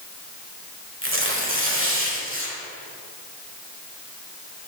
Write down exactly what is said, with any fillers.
(no speech)